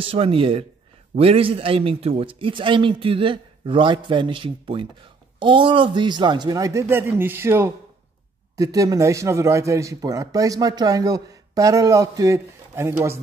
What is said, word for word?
this one here, where is it aiming towards? It's aiming to the right vanishing point. All of these lines, when I did that initial determination of the right vanishing point, I placed my triangle parallel to it, and it was